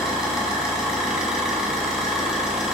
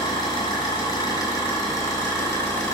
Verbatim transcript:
(no speech)